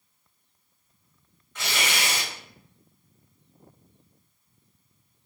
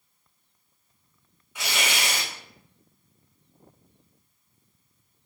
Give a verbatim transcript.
(no speech)